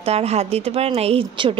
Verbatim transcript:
তার হাত দিতে পারে না এই ছোট